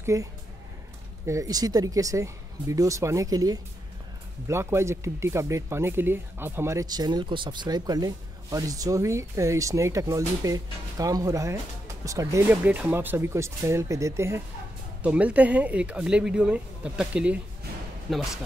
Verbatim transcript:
के इसी तरीके से वीडियोस पाने के लिए, ब्लॉक वाइज एक्टिविटी का अपडेट पाने के लिए आप हमारे चैनल को सब्सक्राइब कर लें और जो भी इस नई टेक्नोलॉजी पे काम हो रहा है उसका डेली अपडेट हम आप सभी को इस चैनल पे देते हैं। तो मिलते हैं एक अगले वीडियो में, तब तक के लिए नमस्कार।